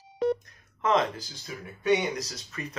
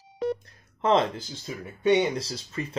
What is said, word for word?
Hi, this is Tutor Nick P, and this is Prefect